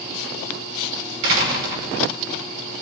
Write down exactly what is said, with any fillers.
(no speech)